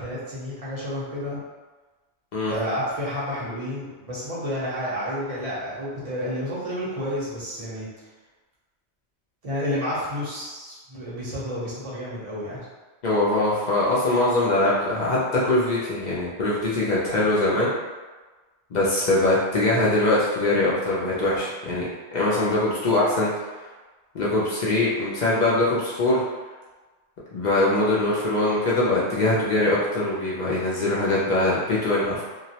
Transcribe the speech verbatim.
ثلاث سنين حاجة شبه كده. إمم. آآ قعدت فيها حبّة حلوين، بس برضه يعني ع عايز لأ وكنت النظام تقريبًا كويس، بس يعني يعني اللي معاه فلوس ب بيصدّر بيصدّر جامد أوي يعني. هو آه، فأصلًا معظم الألعاب حتى Call of Duty يعني Call of Duty كانت حلوة زمان، بس بقى اتجاهها دلوقتي تجاري أكتر، بقت وحشة يعني يعني مثلًا Black Ops two أحسن، Black Ops three من ساعة بقى Black Ops four بقى Modern Warfare one وكده بقى اتجاهها تجاري أكتر، وبيبقى ينزّلوا حاجات بقى pay to win أكتر.